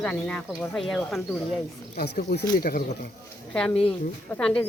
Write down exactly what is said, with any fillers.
জানি না খবর পাই আর ওখানে দৌড়িয়ে আইছি। আজকে কইছেন এই টাকার কথা? হ্যাঁ আমি ওখানে